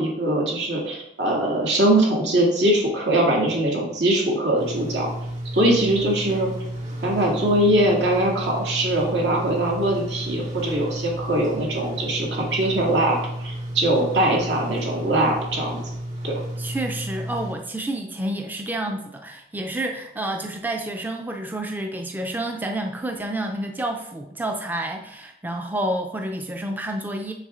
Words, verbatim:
一个就是呃生物统计的基础课，要不然就是那种基础课的助教，所以其实就是改改作业、改改考试、回答回答问题，或者有些课有那种就是 computer lab， 就带一下那种 lab 这样子。对，确实哦，我其实以前也是这样子的，也是呃，就是带学生或者说是给学生讲讲课、讲讲那个教辅教材，然后或者给学生判作业。